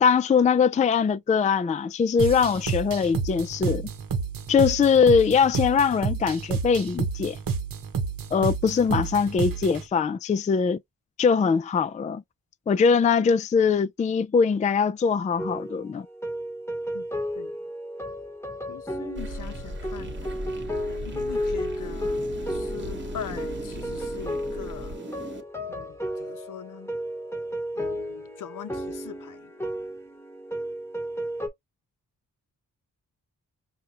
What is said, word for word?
当初那个退案的个案啊，其实让我学会了一件事，就是要先让人感觉被理解，而不是马上给解放，其实就很好了。我觉得那就是第一步应该要做好好的呢。其实你想想看，你不觉得失败其实是一个嗯，怎么说呢？嗯，转弯提示牌。